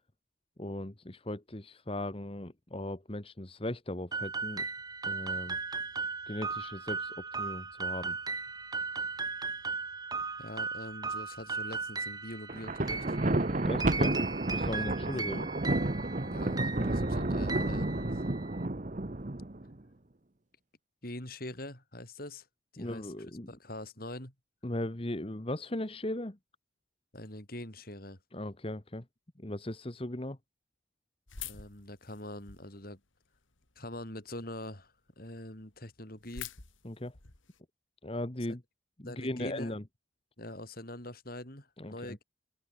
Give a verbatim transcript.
Und ich wollte dich fragen, ob Menschen das Recht darauf hätten, ähm, genetische Selbstoptimierung zu haben. Ja, ähm, sowas hatte ich ja letztens im Biologieunterricht. Echt, ja? Bist du noch in der Schule, oder wie? Ja, da ging es um so eine ähm, Genschere, heißt das. Die heißt Äh, CRISPR Cas neun. äh, Wie, was für eine Schere? Eine Genschere. Ah, okay, okay. Was ist das so genau? Ähm, da kann man, also da kann man mit so einer ähm, Technologie Okay. Ja, se- die seine Gene Gene ändern. ja, auseinanderschneiden, neue Okay.